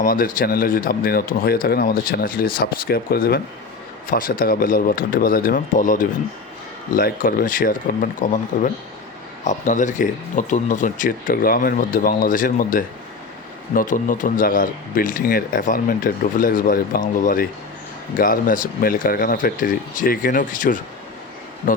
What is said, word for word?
আমাদের চ্যানেলে যদি আপনি নতুন হয়ে থাকেন আমাদের চ্যানেলটি সাবস্ক্রাইব করে দেবেন, পাশে থাকা বেল বাটনটি বাজিয়ে দেবেন, ফলো দেবেন, লাইক করবেন, শেয়ার করবেন, কমেন্ট করবেন। আপনাদেরকে নতুন নতুন চট্টগ্রামের মধ্যে, বাংলাদেশের মধ্যে নতুন নতুন জায়গার বিল্ডিংয়ের, অ্যাপার্টমেন্টের, ডুপ্লেক্স বাড়ি, বাংলো বাড়ি, গার্মেন্টস, মিল কারখানা, ফ্যাক্টরি, যে কোনো কিছুর